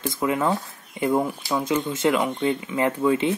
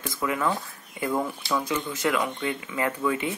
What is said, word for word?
practice করে নাও এবং চঞ্চল ঘোষের অঙ্কের ম্যাথ বইটি